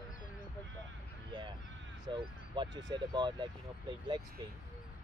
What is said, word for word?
Yeah. So what you said about like you know playing leg spin,